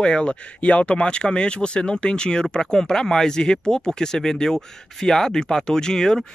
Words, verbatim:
ela e automaticamente você não tem dinheiro para comprar mais e repor, porque você vendeu fiado, empatou o dinheiro.